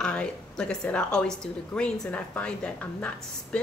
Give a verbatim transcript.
I, like I said, I always do the greens, and I find that I'm not spending